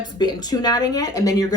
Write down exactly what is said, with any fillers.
bit and two knotting it, and then you're going